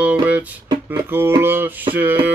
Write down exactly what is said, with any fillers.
It's the coolest shit.